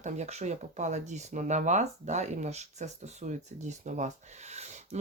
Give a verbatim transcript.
Там, якщо я попала дійсно на вас, да, іменно що це стосується дійсно вас.